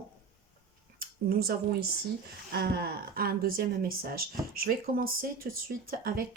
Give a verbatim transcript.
nous avons ici euh, un deuxième message. Je vais commencer tout de suite avec